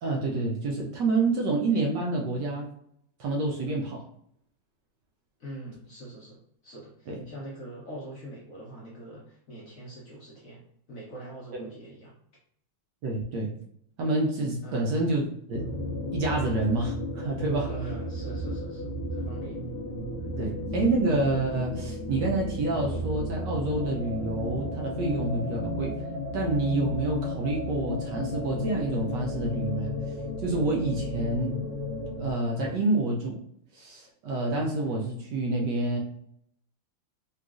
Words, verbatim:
啊，对对，就是他们这种一年班的国家，他们都随便跑。嗯，是是是是的，对像那个澳洲去美国的话，那个免签是九十天，美国来澳洲估对计也一样。对对，他们自本身就嗯是一家子人嘛，对吧？嗯，是是是是，很方便。对，哎，那个你刚才提到说在澳洲的旅游，它的费用会比较贵，但你有没有考虑过尝试过这样一种方式的旅游呢？就是我以前呃在英国住，呃当时我是去那边。